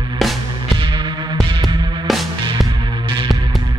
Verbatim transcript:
(no speech)